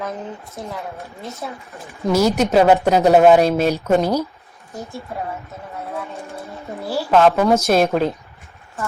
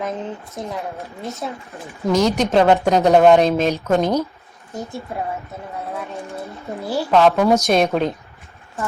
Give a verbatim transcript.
మంచి నడవడిని చంపును. నీతి ప్రవర్తన గలవారై మేల్కొని నీతి ప్రవర్తన గలవారై మేల్కొని పాపము చేయకుడి.